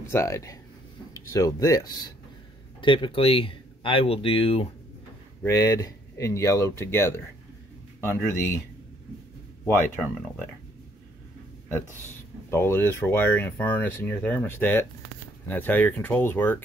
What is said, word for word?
side. So this, typically I will do red and yellow together under the Y terminal there. That's all it is for wiring a furnace and your thermostat, and that's how your controls work.